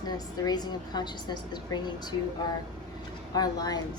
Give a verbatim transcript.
The raising of consciousness is bringing to our our lives.